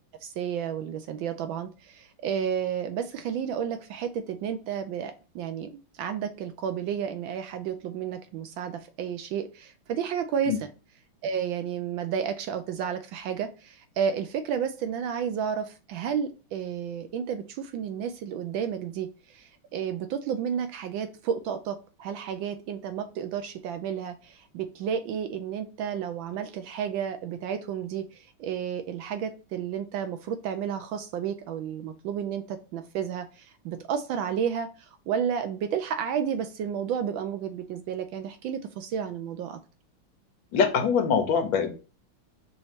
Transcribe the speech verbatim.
النفسية والجسدية طبعًا. آآ بس خلّيني أقول لك في حتّة إن أنت ب يعني عندك القابلية إن أي حد يطلب منّك المساعدة في أي شيء، فدي حاجة إمم. كويسة. آآ يعني ما تضايقكش أو تزعّلك في حاجة. آآ الفكرة بس إن أنا عايزة أعرف هل آآ أنت بتشوف إن الناس اللي قدّامك دي آآ بتطلب منّك حاجات فوق طاقتك؟ هل حاجات أنت ما بتقدرش تعملها، بتلاقي إن أنت لو عملت الحاجة بتاعتهم دي آآ الحاجة اللي أنت المفروض تعملها خاصة بيك أو المطلوب إن أنت تنفّذها بتأثّر عليها والّا بتلحق عادي بس الموضوع بيبقى مُجهِد بالنسبة لك؟ يعني احكِ لي تفاصيل عن الموضوع أكتر. لأ، هو الموضوع ب